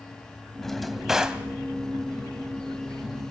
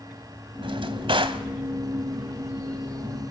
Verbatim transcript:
(no speech)